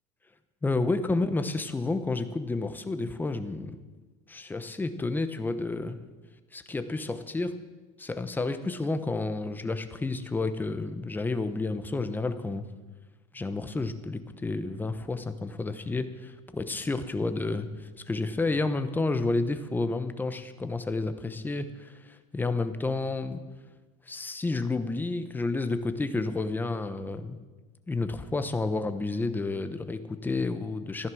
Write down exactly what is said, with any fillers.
Heu, ouais, quand même assez souvent quand j'écoute des morceaux, des fois je me je suis assez étonné, tu vois, de ce qui a pu sortir. Ça ça arrive plus souvent quand je lâche prise, tu vois, et que j'arrive à oublier un morceau. En général, quand j'ai un morceau, je peux l'écouter vingt fois, cinquante fois d'affilée pour être sûr, tu vois, de ce que j'ai fait et en même temps, je vois les défauts, mais en même temps, je commence à les apprécier et en même temps, si je l'oublie, que je le laisse de côté, que je reviens, heu, une autre fois sans avoir abusé de de le réécouter ou de cher